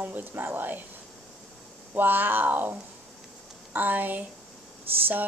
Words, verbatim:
with my life. Wow. I suck.